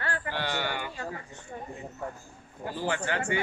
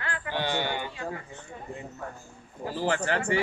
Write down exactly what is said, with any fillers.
uh, nu WhatsApp